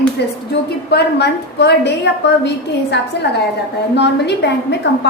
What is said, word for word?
Interest जो कि per month, per day या पर वीक के हिसाब से लगाया जाता है। नॉर्मली बैंक में कंपाउंड